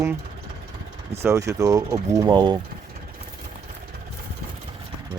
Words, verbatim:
I cały się to obłumał.